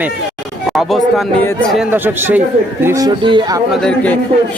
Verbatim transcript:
অবস্থান নিয়েছেন। দর্শক সেই দৃশ্যটি আপনাদেরকে